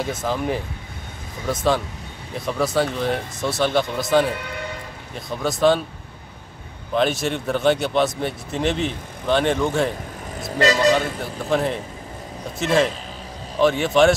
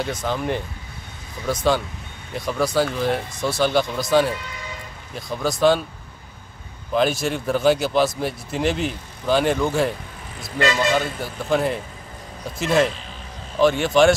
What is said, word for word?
के सामने ख़बरस्तान, ये ख़बरस्तान जो है सौ साल का ख़बरस्तान है। ये ख़बरस्तान पहाड़ी शरीफ दरगाह के पास में जितने भी पुराने लोग हैं, इसमें महार दफन है, दफन है और ये फारिस